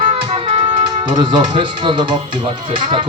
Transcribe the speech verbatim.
তোর যথেষ্ট জবাব দিবার চেষ্টা